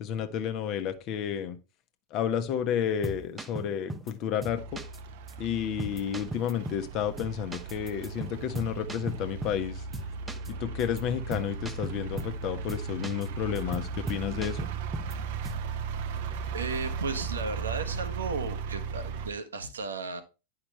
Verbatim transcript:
Es una telenovela que habla sobre, sobre cultura narco y últimamente he estado pensando que siento que eso no representa a mi país. Y tú que eres mexicano y te estás viendo afectado por estos mismos problemas, ¿qué opinas de eso? Eh, pues la verdad es algo que a- de- hasta